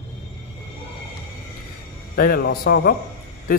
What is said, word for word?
Đây là lò xo gốc T